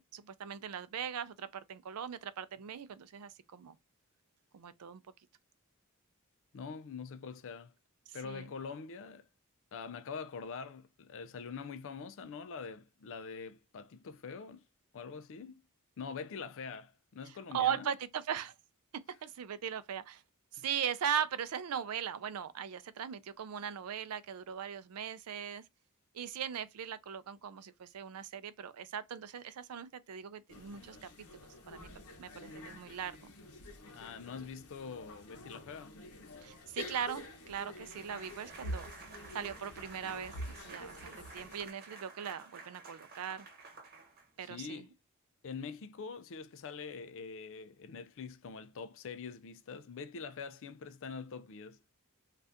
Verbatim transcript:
supuestamente en Las Vegas, otra parte en Colombia, otra parte en México, entonces así como, como de todo un poquito. No, no sé cuál sea. Pero sí. De Colombia, ah, me acabo de acordar, eh, salió una muy famosa, ¿no? La de, la de Patito Feo o algo así. No, Betty la Fea, ¿no es colombiana? Oh, el Patito Feo. Sí, Betty la Fea. Sí, esa, pero esa es novela. Bueno, allá se transmitió como una novela que duró varios meses. Y sí, en Netflix la colocan como si fuese una serie, pero exacto, entonces esas son las que te digo que tienen muchos capítulos. Para mí me parece que es muy largo. Ah, ¿no has visto Betty la Fea? Sí, claro, claro que sí, la vi pues cuando salió por primera vez, ya bastante tiempo, y en Netflix veo que la vuelven a colocar, pero sí. sí. En México, si ves que sale eh, en Netflix como el top series vistas, Betty la Fea siempre está en el top diez.